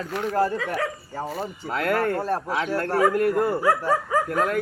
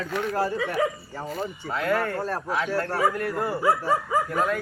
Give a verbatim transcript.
కాదు ఎవరో